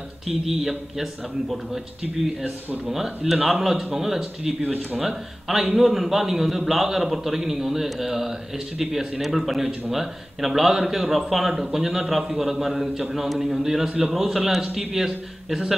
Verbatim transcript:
T T P S அப்படினு போட்டுக்கோங்க. H T T P S போட்டுக்கோங்க. இல்ல நார்மலா வச்சுக்கோங்க. H T T P வச்சுக்கோங்க. ஆனா இன்னொரு நண்பா நீங்க வந்து பிளாகரை பொறுத்த வரைக்கும் நீங்க வந்து H T T P S enable பண்ணி வச்சுக்கோங்க. ஏன்னா பிளாகருக்கு ரஃப்பான கொஞ்சம் தான் டிராஃபிக் வரது மாதிரி இருந்துச்சு அப்படின்னா வந்து நீங்க வந்து ஏன்னா சில ப்ரௌசர்லாம் H T T P S S S L